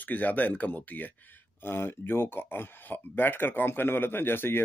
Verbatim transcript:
उसकी ज़्यादा इनकम होती है। जो बैठ कर काम करने वाले होते हैं, जैसे ये